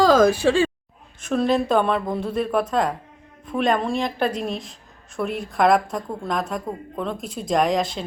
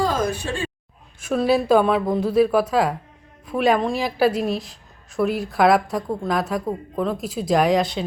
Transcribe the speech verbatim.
শরীর শুনলেন তো আমার বন্ধুদের কথা। ফুল এমনই একটা জিনিস, শরীর খারাপ থাকুক না থাকুক কোনো কিছু যায় আসে না।